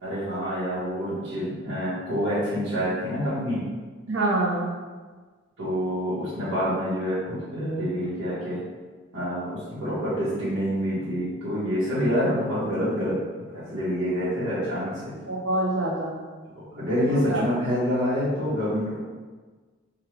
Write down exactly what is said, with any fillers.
अरे हाँ यार, वो ज- अ, कोवैक्सीन शायद थी ना कंपनी। हाँ। तो उसने बाद में जो है खुद रिवील किया कि अ, उसकी प्रॉपर टेस्टिंग नहीं हुई थी। तो ये सब यार बहुत गलत गलत फैसले लिए गए थे अचानक से। बहुत ज्यादा। तो अगर ये बहुत सच में ज्यादा। फैल रहा है तो गवर्नमेंट